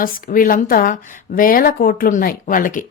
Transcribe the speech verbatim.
వీళ్ళంతా వేల కోట్లున్నాయి వాళ్ళకి.